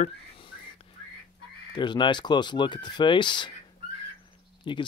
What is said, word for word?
There's a nice close look at the face. You can